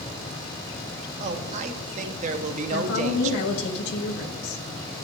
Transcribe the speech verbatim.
Oh, I think there will be no danger. I will take you to your rooms.